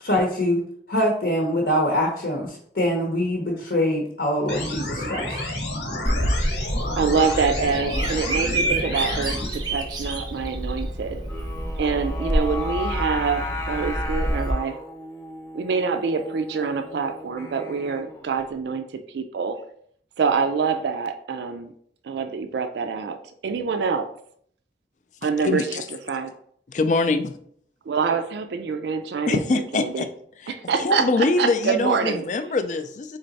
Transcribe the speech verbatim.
try to hurt them with our actions, then we betray our Lord Jesus Christ. I love that, Ed, and it made me think about verse to touch not my anointed. And, you know, when we have the Holy Spirit in our life, we may not be a preacher on a platform, but we are God's anointed people. So I love that. Um, I love that you brought that out. Anyone else on Numbers chapter five? Good morning. Well, I was hoping you were going to chime in. I can't believe that you don't morning. remember this. This is